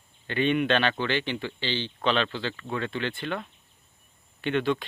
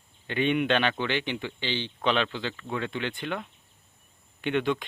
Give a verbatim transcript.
ঋণ দেনা করে কিন্তু এই কলার প্রজেক্ট গড়ে তুলেছিল। কিন্তু দুঃখের